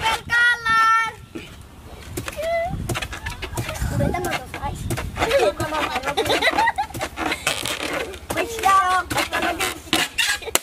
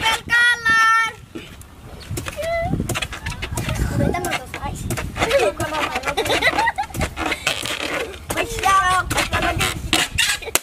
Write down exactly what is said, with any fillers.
purple color. Kita mau guys. Kita mau